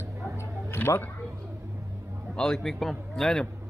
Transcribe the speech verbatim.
Bak. Al ekmek bam. Yani